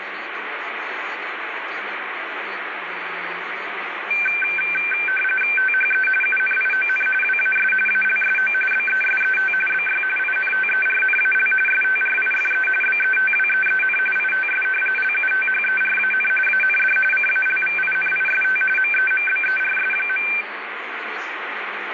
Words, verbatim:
(no speech)